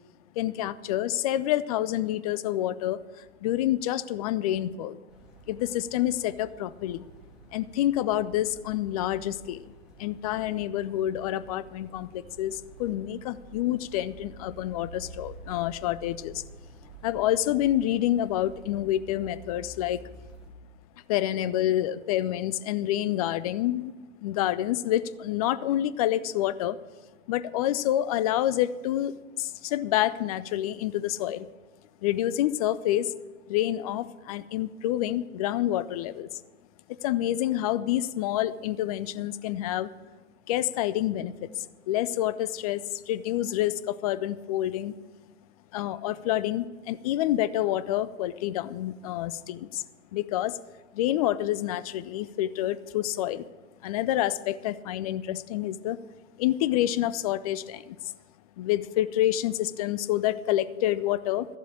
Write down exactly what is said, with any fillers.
can capture several thousand liters of water during just one rainfall if the system is set up properly. And think about this on larger scale. Entire neighborhood or apartment complexes could make a huge dent in urban water stro- uh, shortages. I've also been reading about innovative methods like perennial pavements and rain garden gardens, which not only collects water but also allows it to slip back naturally into the soil, reducing surface rain off and improving groundwater levels. It's amazing how these small interventions can have cascading benefits: less water stress, reduced risk of urban folding uh, or flooding, and even better water quality down uh, streams because rainwater is naturally filtered through soil. Another aspect I find interesting is the integration of shortage tanks with filtration systems so that collected water